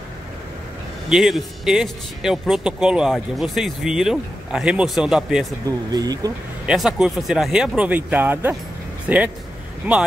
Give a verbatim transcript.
Guerreiros, este é o protocolo Águia. Vocês viram a remoção da peça do veículo. Essa coifa será reaproveitada, certo? Mas